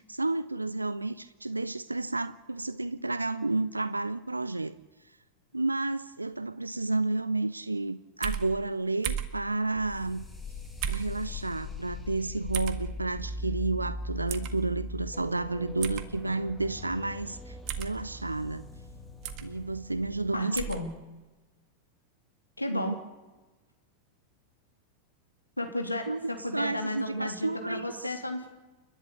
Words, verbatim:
São leituras realmente que te deixam estressado, porque você tem que entregar um, um trabalho, um projeto. Mas eu estava precisando realmente agora ler para relaxar, para ter esse hobby, para adquirir o hábito da leitura, leitura saudável, leitura que vai me deixar mais relaxada. E você me ajudou ah, muito. Que bom. Que bom. Se eu puder, se eu puder dar mais alguma dica para você, só